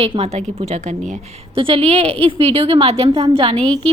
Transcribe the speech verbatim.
एक माता की पूजा करनी है। तो चलिए इस वीडियो के माध्यम से हम जानेंगे कि